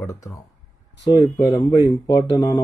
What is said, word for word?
படுத்துகிறோம். ஸோ இப்போ ரொம்ப இம்பார்ட்டண்டான